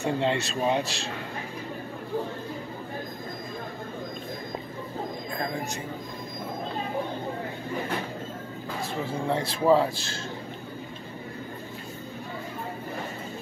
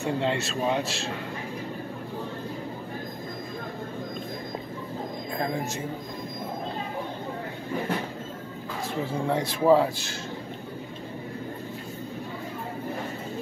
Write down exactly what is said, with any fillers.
A nice watch. Managing. This was a nice watch.